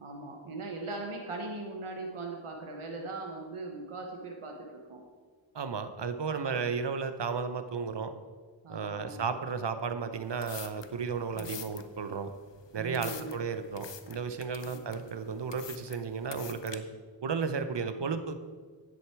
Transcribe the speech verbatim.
ஆமா. ஏன்னா எல்லாருமே கணினி முன்னாடி உட்காந்து பார்க்குற வேல தான் வந்து முக்காவாசி பேர் பார்த்துட்டுருக்கோம். ஆமா. அது போக நம்ம இரவுல தாமதமா தூங்குறோம். ஆ, அ சாப்பிடுற சாப்பாடும் பார்த்தீங்கன்னா, துரித உணவுகள அதிகமா உட்கொள்றோம். நெறைய ம். அழுத்தத்தோடயே இருக்கிறோம். இந்த விஷயங்கள்லாம் தவிர்க்கிறதுக்கு வந்து உடற்பயிற்சி செஞ்சீங்கன்னா, உங்களுக்கு அது உடல்ல சேரக்கூடிய அந்த கொழுப்பு